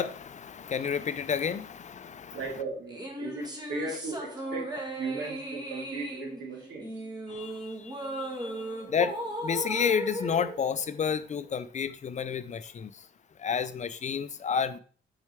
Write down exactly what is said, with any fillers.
Can you repeat it again? Like, uh, is it into fair to expect humans to compete with the suffering machines? you were That basically it is born. not possible to compete human with machines, as machines are